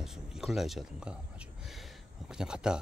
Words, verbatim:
이퀄라이저라든가 아주 그냥 갖다